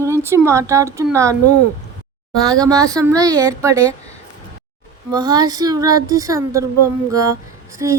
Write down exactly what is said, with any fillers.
గురించి మాట్లాడుతున్నాను. మాఘమాసంలో ఏర్పడే మహాశివరాత్రి సందర్భంగా శ్రీ